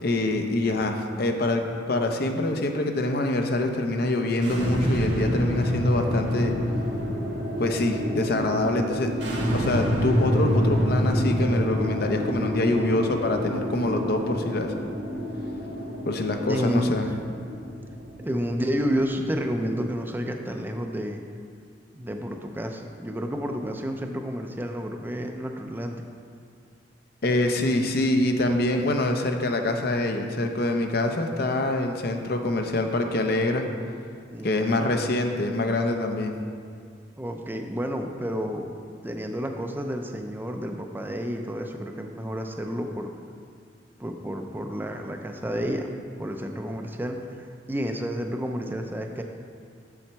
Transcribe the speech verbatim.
Eh, y ya, eh, para, para siempre, siempre que tenemos aniversarios termina lloviendo mucho y el día termina siendo bastante, pues sí, desagradable. Entonces, o sea, tú otro, otro plan así que me recomendarías como en un día lluvioso para tener como los dos por si las, por si las En cosas no se dan. un, en un día lluvioso te recomiendo que no salgas tan lejos de, de por tu casa. Yo creo que por tu casa hay un centro comercial, no creo que es nuestro Atlántico. Eh, sí, sí, y también, bueno, cerca de la casa de ella, cerca de mi casa está el centro comercial Parque Alegra, que es más reciente, es más grande también. Ok, bueno, pero teniendo las cosas del señor, del papá de ella y todo eso, creo que es mejor hacerlo por, por, por, por la, la casa de ella, por el centro comercial. Y en ese centro comercial, ¿sabes qué?